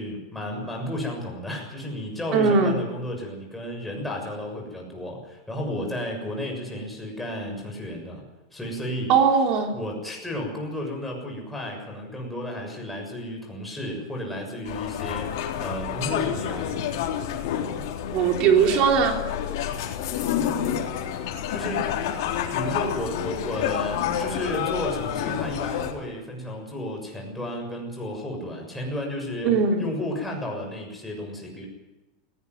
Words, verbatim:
蛮蛮不相同的，就是你教育相关的工嗯作者，你跟人打交道会比较多。然后我在国内之前是干程序员的，所以所以哦我这种工作中的不愉快，可能更多的还是来自于同事，或者来自于一些呃工作里面的。哦，比如说呢？就是比如说我我我就是做程序，它一般会分成做前端跟做后端。前端就是用嗯户看到的那些东西，比